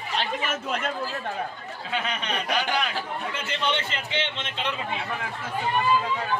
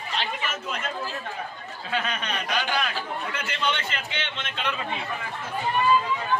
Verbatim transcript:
দাদা ওটা যে পাবে সে আজকে মানে কারোর